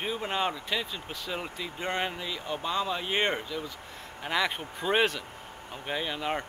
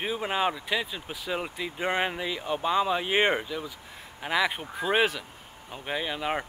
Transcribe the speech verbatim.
juvenile detention facility during the Obama years. It was an actual prison, okay, and our